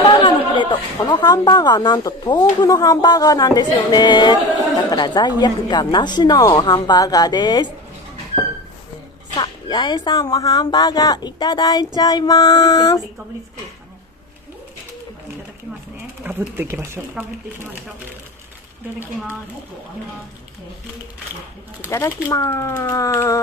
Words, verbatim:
ハンバーガーのプレート。このハンバーガーなんと豆腐のハンバーガーなんですよね。だから罪悪感なしのハンバーガーです。さあ、八重さんもハンバーガーいただいちゃいます。かぶりつくですかね。いただきますね。かぶっていきましょう。かぶっていきましょう。いただきます。いただきます。